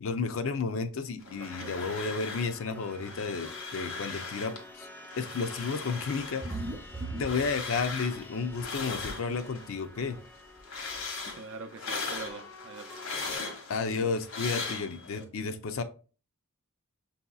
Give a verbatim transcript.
los mejores momentos y, y de huevo voy a ver mi escena favorita de, de cuando tira explosivos con química. Te voy a dejar, Liz, un gusto como siempre hablar contigo, ¿qué? Claro que sí, hasta luego. Adiós. Adiós, cuídate y, ahorita- y después a-